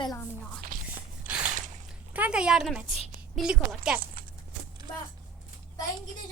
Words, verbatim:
Belanı ya. Kanka yardım et. Birlik olur gel. Ben, ben gideceğim.